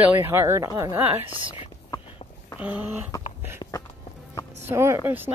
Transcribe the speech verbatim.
really hard on us. Uh, so it was